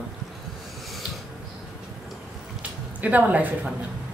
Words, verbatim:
এটা আমার লাইফের ফান্ডা।